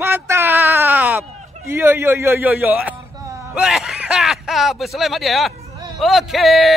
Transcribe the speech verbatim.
Mantap. Iya, iya, iya, iya, iya. Beslemat dia ya. Oke.